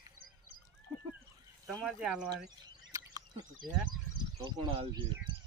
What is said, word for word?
તમારે જે હાલવાની તો કોણ હાલશે?